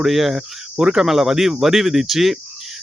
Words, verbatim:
உடைய பொருட்கள் மேலே வரி வரி விதித்து